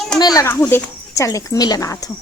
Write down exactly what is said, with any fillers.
मैं लगा हूँ, देख चल देख मैं लगा हूँ।